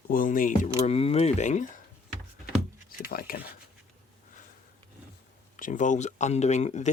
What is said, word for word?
will need removing. See if I can. Which involves undoing this